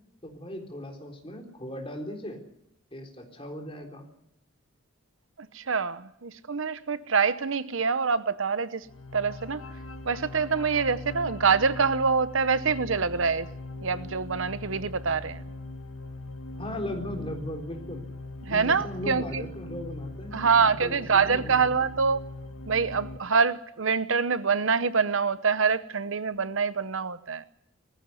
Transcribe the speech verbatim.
तो भाई थोड़ा सा उसमें खोआ डाल दीजिए, टेस्ट अच्छा हो जाएगा। अच्छा, इसको मैंने कोई ट्राई तो नहीं किया, और आप बता रहे जिस तरह से ना, वैसे तो एकदम ये जैसे ना गाजर का हलवा होता है वैसे ही मुझे लग रहा है, ये आप जो बनाने की विधि बता रहे हैं। हाँ लगभग लगभग बिल्कुल। है ना? जैसे हम लोग क्योंकि गाजर का हलवा बनाते हैं हाँ, क्योंकि वैसे ही गाजर का बनेगा। हलवा तो भाई अब हर विंटर में बनना ही बनना होता है, हर एक ठंडी में बनना ही बनना होता है।